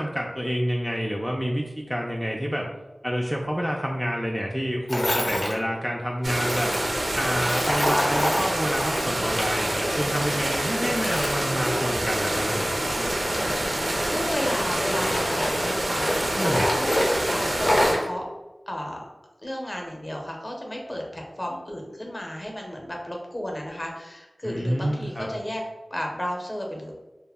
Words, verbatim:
จำกัดตัวเองยังไงหรือว่ามีวิธีการยังไงที่แบบโดยเฉพาะเวลาทำงานเลยเนี่ยที่คุณจะแบ่งเวลาการทำงานแบบอ่าเป็นเวลาแล้วก็เวลาพักผ่อนออนไลน์คุณทำยังไงไม่ให้มันมันมาตรงกันนะครับช่วงเวลาเวลาทำงานนะคะก็จะเฉพาะเอ่อเรื่องงานอย่างเดียวค่ะก็จะไม่เปิดแพลตฟอร์มอื่นขึ้นมาให้มันเหมือนแบบรบกวนอะนะคะคือือหรือบางมทีครับก็จะแยกอ่าเบราว์เซอร์ไปเลย